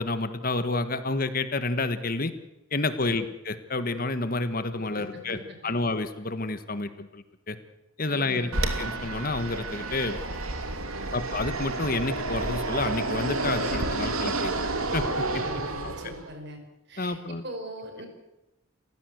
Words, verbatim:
மட்டும் தான் வருவாங்க. அவங்க கேட்ட ரெண்டாவது கேள்வி, "என்ன கோயில் இருக்கு?" அப்படின்னோனே, "இந்த மாரி மருதமலை இருக்கு. அனுவாவி சுப்பிரமணிய சுவாமி டெம்பிள் இருக்கு. இதெல்லாம் இருக்கு." அப்படின்னு சொன்னோனே, அவங்க இருந்துகிட்டு, "அப்ப அதுக்கு மட்டும் என்னைக்கு போறதுன்னு சொல்லு. அன்னைக்கு வந்துட்டு அதுக்கு அடுத்த நாள் கிளம்பிரு." அப்படின்னு. சூப்பருங்க. அப்புறம் இப்போ